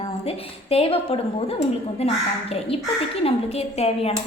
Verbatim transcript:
நான் வந்து தேவைப்படும் போது உங்களுக்கு வந்து நான் காமிக்கிறேன். இப்போதைக்கு நம்மளுக்கு தேவையானது